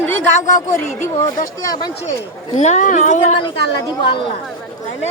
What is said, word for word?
গাও গাও করি দিব দশ টাকা বানছে না মালিক আল্লাহ দিব আল্লাহ তাইলে